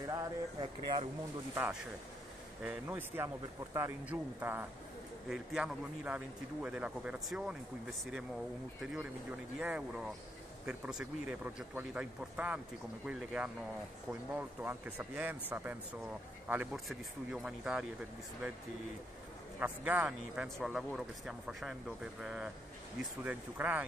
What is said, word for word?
È creare un mondo di pace. Eh, noi stiamo per portare in giunta eh, il piano duemilaventidue della cooperazione, in cui investiremo un ulteriore milione di euro per proseguire progettualità importanti come quelle che hanno coinvolto anche Sapienza. Penso alle borse di studio umanitarie per gli studenti afghani, penso al lavoro che stiamo facendo per eh, gli studenti ucraini.